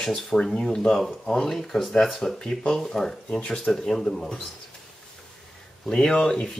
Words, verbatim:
for new love only, because that's what people are interested in the most. Leo, if